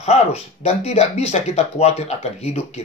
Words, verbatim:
harus dan tidak bisa kita khawatir akan hidup kita.